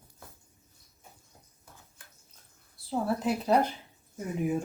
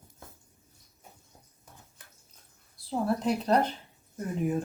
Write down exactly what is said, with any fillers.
Sonra tekrar bölüyorum.